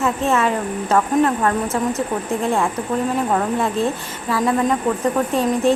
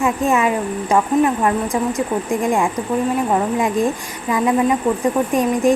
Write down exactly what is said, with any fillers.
থাকে। আর তখন না ঘর মোছামুছি করতে গেলে এত পরিমাণে গরম লাগে, রান্নাবান্না করতে করতে এমনিতেই